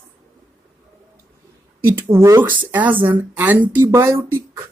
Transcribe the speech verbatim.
It works as an antibiotic.